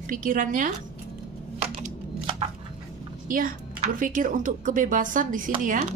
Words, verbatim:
pikirannya. Ya, berpikir untuk kebebasan di sini ya.